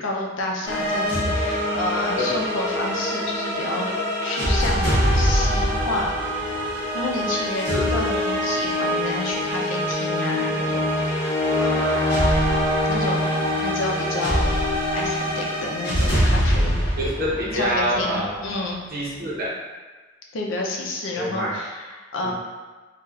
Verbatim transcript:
高楼大厦这样子，呃，生活方式就是比较趋向于西化，然后年轻人更喜欢大家去咖啡厅啊，那种呃那种你知道比较 aesthetic 的那种咖啡有一个比较咖啡厅，呃嗯，西式的，对，比较西式，然后对吗？呃嗯。